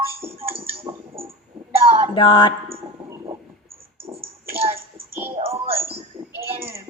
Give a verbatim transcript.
dot dot dot con